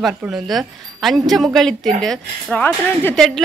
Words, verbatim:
ಬರ್ಪುಂಡು ಅಂಚ ಮುಗಳಿತ್ತಿಂಡು ರಾತ್ರಿ ಅಂಚ ತೆಡ್ಲ